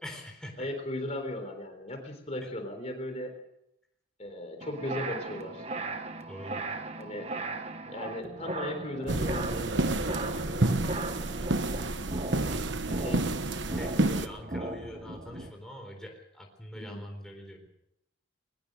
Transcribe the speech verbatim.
Ayak uyduramıyorlar yani. Ya pis bırakıyorlar ya böyle e, çok göze batıyorlar. Doğru. Hani yani tam ayak uyduramıyorlar. Pek böyle Ankaralı'yla daha tanışmadım ama ca- aklımda canlandırabiliyorum.